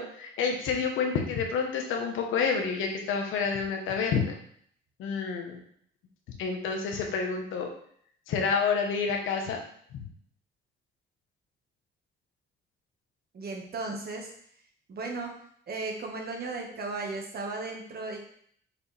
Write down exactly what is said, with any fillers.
él se dio cuenta que de pronto estaba un poco ebrio, ya que estaba fuera de una taberna. Mm. Entonces se preguntó, ¿será hora de ir a casa? Y entonces, bueno, eh, como el dueño del caballo estaba dentro y